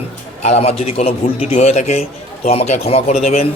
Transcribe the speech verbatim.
আর আমার যদি কোনো ভুল ত্রুটি হয়ে থাকে তো আমাকে ক্ষমা করে দেবেন।